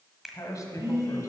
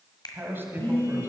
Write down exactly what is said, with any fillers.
How does people from